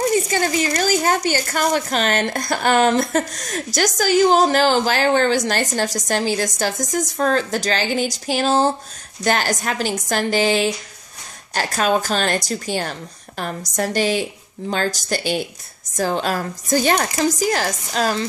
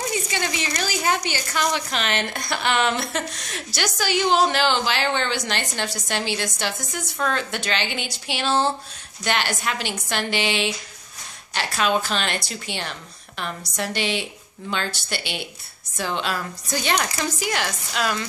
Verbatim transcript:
He's going to be really happy at Comic-Con. Um, just so you all know, BioWare was nice enough to send me this stuff. This is for the Dragon Age panel that is happening Sunday at Comic-Con at two P M Um, Sunday, March the eighth. So, um, so yeah, come see us. Um,